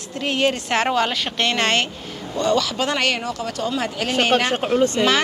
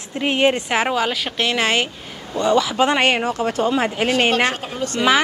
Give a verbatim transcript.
three years saaro waa la shaqeynayay wax badan ayay noo qabatay oo mahad celinayna